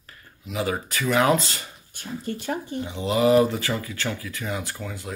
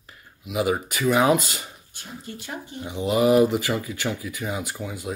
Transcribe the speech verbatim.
Another two ounce. Chunky, chunky. I love the chunky, chunky two ounce coins.